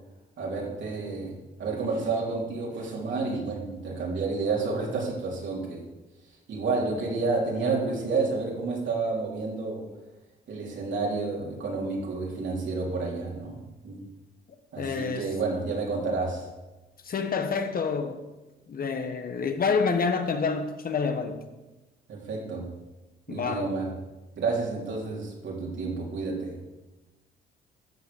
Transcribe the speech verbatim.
haberte, haber conversado contigo, pues, Omar, y bueno, intercambiar ideas sobre esta situación que igual yo quería, tenía la curiosidad de saber cómo estaba moviendo el escenario económico y financiero por allá, ¿no? Así que, Es, bueno, ya me contarás. sí, perfecto. De, igual mañana temprano te echo una llamadita. Perfecto. Muy Va. bien, Omar. Gracias entonces por tu tiempo. Cuídate.